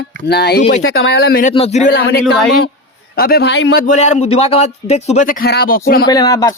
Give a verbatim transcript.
नहीं, तू पैसा कमाने वाला, मेहनत मजदूरी वाला, हमने काम। अबे भाई मत बोले यार, दिमाग का बात देख, सुबह से खराब हो। सुन पहले हमारी बात